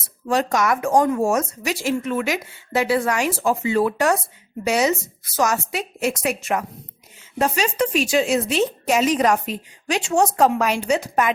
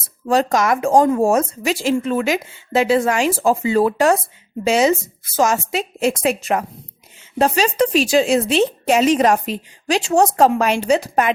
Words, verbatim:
were carved on walls, which included the designs of lotus, bells, swastik, et cetera. The fifth feature is the calligraphy, which was combined with pattern